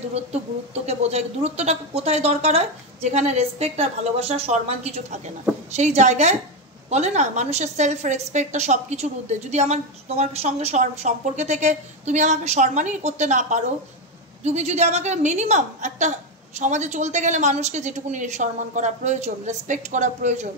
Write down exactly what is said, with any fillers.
দূরত্ব গুরুত্বকে বোঝায়। দূরত্বটা কোথায় দরকার হয়? যেখানে রেসপেক্ট আর ভালোবাসা সম্মান কিছু থাকে না, সেই জায়গায় বলে না মানুষের সেলফ রেসপেক্টটা সব কিছুর ঊর্ধ্বে। যদি আমার তোমার সঙ্গে সম্পর্কে থেকে তুমি আমাকে সম্মানই করতে না পারো, তুমি যদি আমাকে মিনিমাম একটা সমাজে চলতে গেলে মানুষকে যেটুকুনি সম্মান করা প্রয়োজন, রেসপেক্ট করা প্রয়োজন,